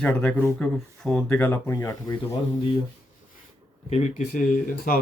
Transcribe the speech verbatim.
ਛੱਡਦਾ ਕਰੂ ਕਿਉਂਕਿ ਫੋਨ ਤੇ ਗੱਲ ਆਪਣੀ ਅੱਠ ਵਜੇ ਤੋਂ ਬਾਅਦ ਹੁੰਦੀ ਆ। ਕਈ ਵਾਰ ਕਿਸੇ ਹਿਸਾਬ